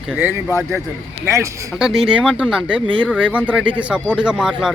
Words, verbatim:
లేని బాధ్యతలు. నెక్స్ట్ అంటే నేనేమంటున్నా అంటే మీరు రేవంత్ రెడ్డికి సపోర్ట్గా మాట్లాడారు.